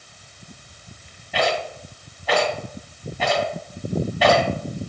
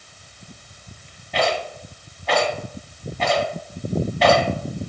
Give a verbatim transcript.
(no speech)